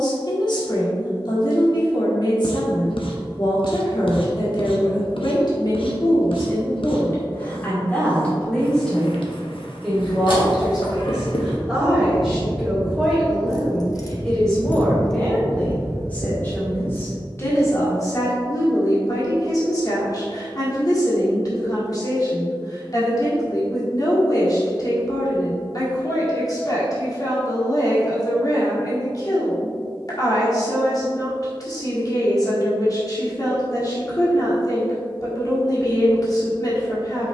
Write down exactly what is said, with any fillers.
In the spring, a little before midsummer, Walter heard that there were a great many wolves in the wood, and that pleased him. In Walter's place, I should go quite alone. It is more manly, said Jonas. Denísov sat gloomily biting his moustache and listening to the conversation, evidently with no wish to take part in it. I quite expect he found the leg of the ram in the kiln. I, so as not to see the gaze under which she felt that she could not think, but would only be able to submit from habit.